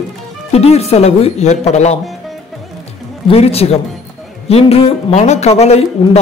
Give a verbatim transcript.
திடீர் செலவு ஏற்படலாம். விருச்சிகம், இன்று மனக்கவலை உண்டா